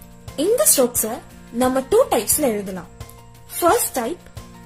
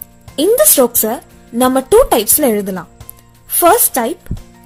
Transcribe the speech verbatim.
இந்த ஸ்ட்ரோக்ஸ நம்ம டூ டைப்ஸ்ல எழுதலாம். First type